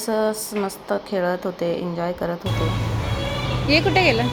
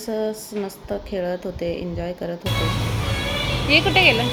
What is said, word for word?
मस्त खेळत होते, एन्जॉय करत होते. हे कुठे गेलं?